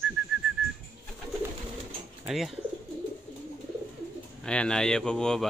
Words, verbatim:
Ayan. Ayan, ayaw pa bumaba.